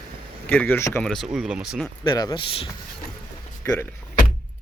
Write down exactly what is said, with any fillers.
geri görüş kamerası uygulamasını beraber görelim.